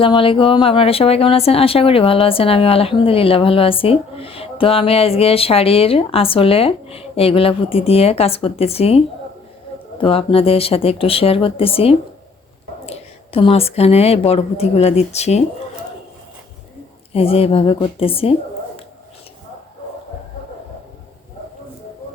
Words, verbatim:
আসসালামু আলাইকুম, আপনারা সবাই কেমন আছেন? আশা করি ভালো আছেন। আমি আলহামদুলিল্লাহ ভালো আছি। তো আমি আজকে শাড়ির আঁচলে এইগুলা পুঁতি দিয়ে কাজ করতেছি, তো আপনাদের সাথে একটু শেয়ার করতেছি। তো মাঝখানে বড় পুঁতিগুলো দিচ্ছি, এই যে এইভাবে করতেছি।